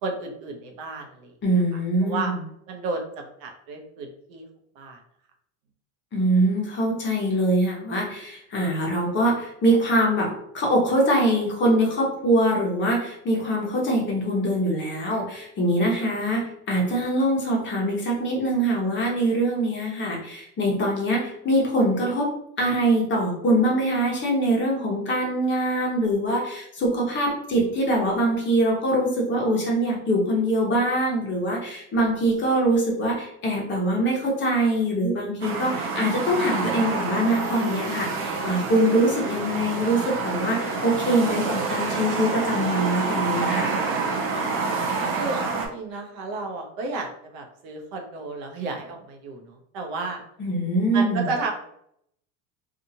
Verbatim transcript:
คนอื่น ๆ ในบ้าน อะไรอย่างอืเงี้ยค่ะ เพราะว่าม มันโดนจำกัดด้วยพื้นที่ของบ้านน่ะค่ะ อืม เข้าใจเลยค่ะว่า อ่า เราก็มีความแบบเข้าอกเข้าใจคนในครอบครัว หรือว่ามีความเข้าใจเป็นทุนเดิมอยู่แล้ว อย่างงี้นะคะ อาจจะลองสอบถามอีกสักนิดหนึ่งค่ะว่า ในเรื่องเนี้ยค่ะ ในตอนเนี้ยมีผลกระทบอะไรต่อคุณบ้างไหมคะ? เช่น ในเรื่องของการงาน หรือว่าสุขภาพจิตที่แบบว่าบางทีเราก็รู้สึกว่า โอ้ ฉันอยากอยู่คนเดียวบ้าง หรือว่าบางทีก็รู้สึกว่า แอบแบบว่าไม่เข้าใจ หรือบางทีก็อาจจะต้องถามตัวเองก่อนว่า ณ ตอนเนี้ยค่ะ อ่า คุณรู้สึกยังไง? รู้สึกแบบว่าโอเคไหมกับการใช้ชีวิตประจำวัน ณ ตอนนี้ค่ะ? คือเอาจริง ๆ นะคะ เราอะก็อยากจะแบบซื้อคอนโดแล้ว ย้ายออกมาอยู่เนาะ แต่ว่าอืมันก็จะม ทำ